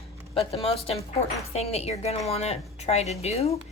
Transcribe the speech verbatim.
But the most important thing that you're going to want to try to do